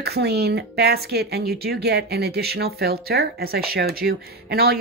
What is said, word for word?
clean basket, and you do get an additional filter, as I showed you, and all you